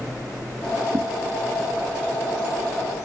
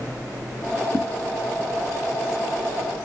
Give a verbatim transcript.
(no speech)